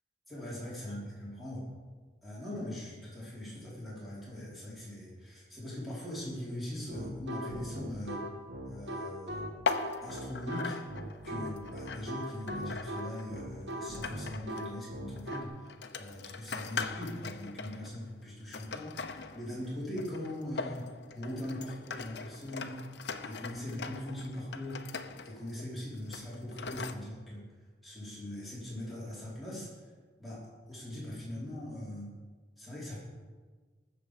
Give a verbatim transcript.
C'est vrai, c'est vrai que c'est un risque à prendre. Ah, non, non, mais je suis tout à fait, je suis tout à fait d'accord avec toi. Et c'est vrai que c'est, c'est parce que parfois ceux qui réussissent euh, ont après des sommes euh, euh, astronomiques que bah, des gens qui, on va dire, travaillent euh, sans forcément prendre de risque d'entreprise. Euh, je trouve ça ridicule quoi, qu'une personne puisse toucher autant. Mais d'un autre côté, comment euh, on monte un parcours de la personne et qu'on essaie de comprendre son parcours et qu'on essaie aussi de se l'approprier, c'est-à-dire que se, se- essayer de se mettre à, à sa place, bah, on se dit bah, finalement, euh, c'est vrai que ça